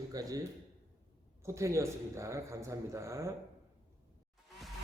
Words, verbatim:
지금까지 포텐이었습니다. 감사합니다.